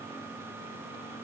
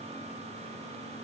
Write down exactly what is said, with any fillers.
(no speech)